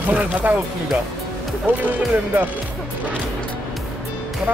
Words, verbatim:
저는 다 따갑습니다. 거기 드시면 됩니다.